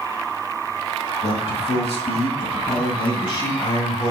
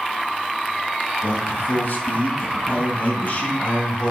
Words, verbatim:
Going to full speed, the color made the sheet iron